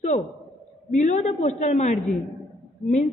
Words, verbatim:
So below the coastal margin means